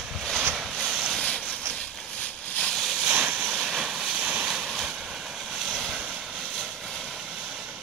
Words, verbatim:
(no speech)